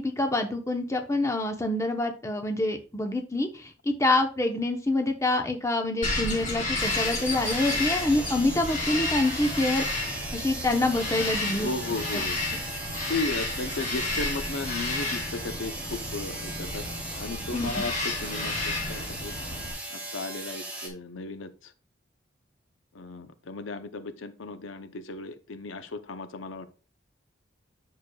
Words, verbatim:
दीपिका पादुकोणच्या पण अ, संदर्भात अ, म्हणजे बघितली, की त्या प्रेग्नन्सीमध्ये त्या एका म्हणजे सीनियरला की कशाला तरी आले होते आणि अमिताभ बच्चननी त्यांची चेअर अशी त्यांना बसायला दिली हो, हो, हो, हो. होती. ते अ, त्यांच्या जेस्चरमधनं नेहमी दिसतं का ते खूप अ, हे करतात आणि तो हं, मला हं. वाटतं सिनेमा आता आलेला एक अ, नवीनच अ, त्यामध्ये अमिताभ बच्चन पण होते आणि ते सगळे त्यांनी अश्वथामाचा मला वाटतं